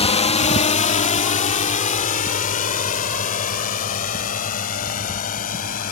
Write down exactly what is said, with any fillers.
(no speech)